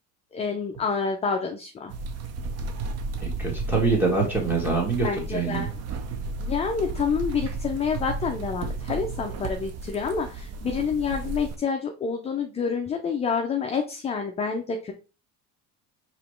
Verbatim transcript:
En ana davranışma. En kötü. Tabii de ne yapacağım? Mezara mı Bence götüreceksin? de. Yani tamam, biriktirmeye zaten devam et. Her insan para biriktiriyor ama birinin yardıma ihtiyacı olduğunu görünce de yardım et yani. Ben de kötü